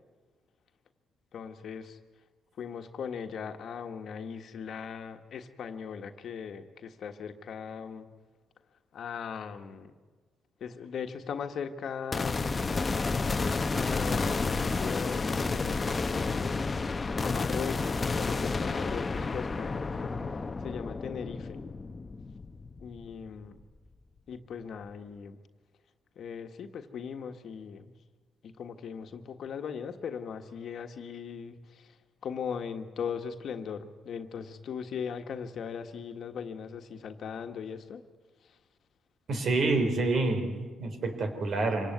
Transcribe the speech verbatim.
Entonces fuimos con ella a una isla española que, que está cerca mm, a... mm, es- de hecho está más cerca a Marruecos, a Marruecos, se llama Tenerife. Y, y pues nada, y eh, sí, pues fuimos y, y como que vimos un poco las ballenas, pero no así, así como en todo su esplendor. Entonces tú sí alcanzaste a ver así las ballenas así saltando y esto. Sí, sí, espectacular.